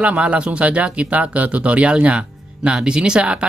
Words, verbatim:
lama, langsung saja kita ke tutorialnya. Nah, di sini saya akan